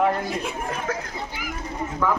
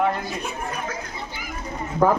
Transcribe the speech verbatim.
बाबा